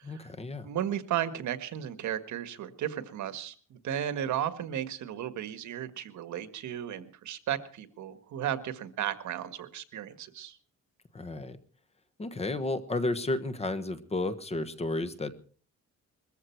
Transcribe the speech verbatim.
Okay, yeah. When we find connections in characters who are different from us, then it often makes it a little bit easier to relate to and respect people who have different backgrounds or experiences. Right. Okay, well, are there certain kinds of books or stories that